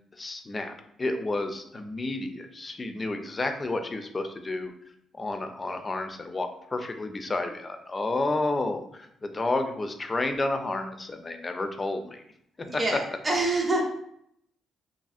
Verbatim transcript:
snap. It was immediate. She knew exactly what she was supposed to do on a, on a harness and walked perfectly beside me. I, oh, the dog was trained on a harness and they never told me. Yeah.